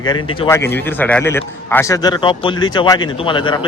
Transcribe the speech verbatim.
गॅरंटीचे वाघिणी विक्रीसाठी आलेले आहेत. अशा जर टॉप क्वालिटीच्या वाघिणी तुम्हाला जर